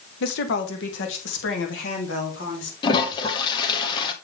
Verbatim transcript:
Mister Balderby touched the spring of a handbell upon his...